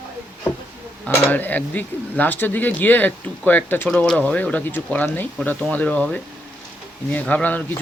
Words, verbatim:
আর একদিক লাস্টের দিকে গিয়ে একটু কয়েকটা ছোটো বড়ো হবে, ওটা কিছু করার নেই, ওটা তোমাদেরও হবে, নিয়ে ঘাবড়ানোর কিছু